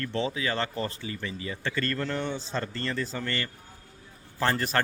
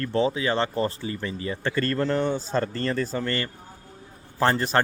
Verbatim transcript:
ਬਹੁਤ ਜ਼ਿਆਦਾ ਕੋਸਟਲੀ ਪੈਂਦੀ ਹੈ। ਤਕਰੀਬਨ ਸਰਦੀਆਂ ਦੇ ਸਮੇਂ ਪੰਜ ਸਾਢੇ